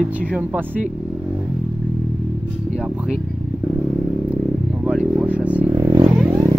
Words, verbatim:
Les petits jaunes passés. Et après, on va les pouvoir chasser.